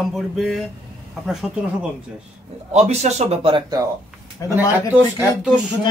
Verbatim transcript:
দাম পড়বে আপনার সতেরোশো পঞ্চাশ। অবিশ্বাস্য ব্যাপার একটা, মানে এত এত